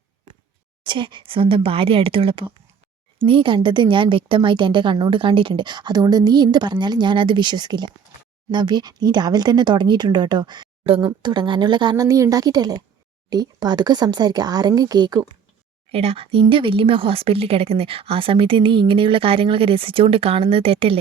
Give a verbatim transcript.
ഛേ, സ്വന്തം ഭാര്യ അടുത്തുള്ളപ്പോൾ. നീ കണ്ടത് ഞാൻ വ്യക്തമായിട്ട് എൻ്റെ കണ്ണുകൊണ്ട് കണ്ടിട്ടുണ്ട്. അതുകൊണ്ട് നീ എന്ത് പറഞ്ഞാലും ഞാനത് വിശ്വസിക്കില്ല. നവ്യ, നീ രാവിലെ തന്നെ തുടങ്ങിയിട്ടുണ്ട് കേട്ടോ. തുടങ്ങും തുടങ്ങാനുള്ള കാരണം നീ ഉണ്ടാക്കിയിട്ടല്ലേ. ഡീ പതുക്കെ സംസാരിക്കുക, ആരെങ്കിലും കേൾക്കും. എടാ, നിന്റെ വല്യമ്മ ഹോസ്പിറ്റലിൽ കിടക്കുന്നത്. ആ സമയത്ത് നീ ഇങ്ങനെയുള്ള കാര്യങ്ങളൊക്കെ രസിച്ചുകൊണ്ട് കാണുന്നത് തെറ്റല്ലേ?